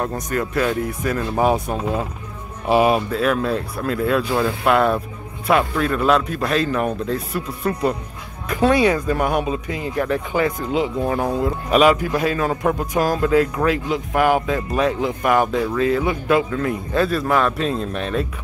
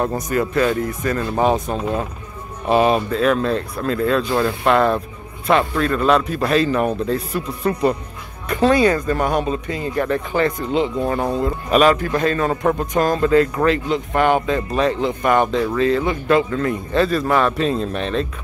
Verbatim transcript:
I'm gonna see a pair of these sitting in the mall somewhere. Um, the Air Max, I mean the Air Jordan five, top three that a lot of people hating on, but they super, super cleansed in my humble opinion. Got that classic look going on with them. A lot of people hating on the purple tone, but that grape look foul, that black look foul, that red look dope to me. That's just my opinion, man. They